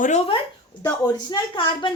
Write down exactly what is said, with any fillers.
Moreover, the original carbon